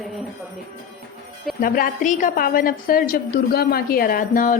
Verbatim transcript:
Public में। नवरात्रि का पावन अवसर, जब दुर्गा माँ की आराधना और